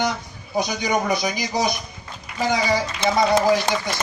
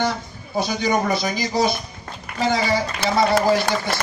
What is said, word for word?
ο Σωτήροπουλος ο Νίκος με ένα Yamaha West F τέσσερα.